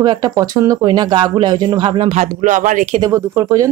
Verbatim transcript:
খুব একটা পছন্দ করি না গাগুলো, ওই জন্য ভাবলাম ভাতগুলো আবার রেখে দেবো দুপুর পর্যন্ত।